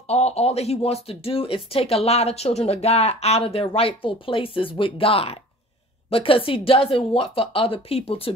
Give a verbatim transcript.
all, all that he wants to do is take a lot of children of God out of their rightful places with God, because he doesn't want for other people to